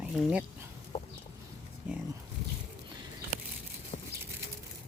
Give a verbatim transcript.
Mainit. Yan.